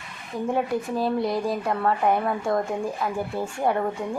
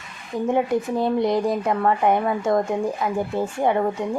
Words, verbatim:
ఇందులో టిఫిన్ ఏం లేదేంటమ్మా, టైం ఎంత అవుతుంది అని చెప్పేసి అడుగుతుంది.